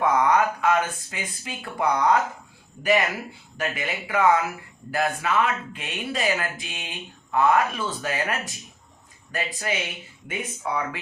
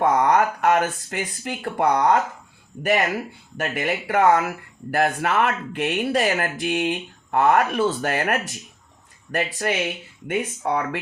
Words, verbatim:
path or a specific path, then the electron does not gain the energy or lose the energy. That's why this orbital